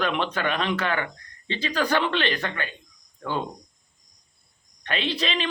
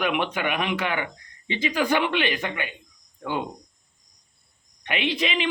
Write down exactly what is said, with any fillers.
मत्सर अहंकार हिची तर संपले सगळे. हो ठाईचे